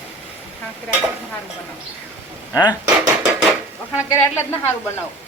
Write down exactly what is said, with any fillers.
ખાખરા એટલે જ સારું બનાવો. હા? ખાખરા એટલે જ ના સારું બનાવો.